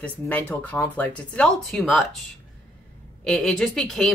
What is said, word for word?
this mental conflict. It's all too much. It, it just became